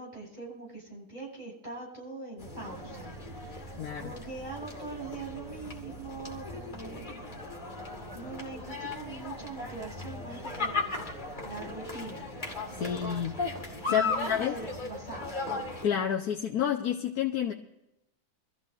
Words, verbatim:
te decía como que sentía que estaba todo en pausa. Claro. Porque hago todos los días lo mismo, no hay mucha motivación, la rutina. Sí. ¿Sabes? Claro, sí, sí. No, y sí te entiendo.